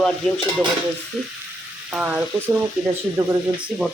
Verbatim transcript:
আর ডিম সিদ্ধ করে ফেলছি আর কচুরমুখিটা সিদ্ধ করে ফেলছি।